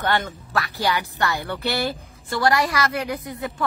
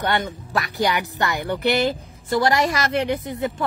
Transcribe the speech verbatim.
and backyard style. Okay, so what I have here, this is the